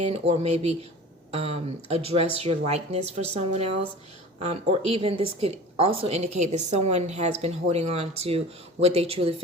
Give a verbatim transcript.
or maybe um, address your likeness for someone else. Um, or even this could also indicate that someone has been holding on to what they truly feel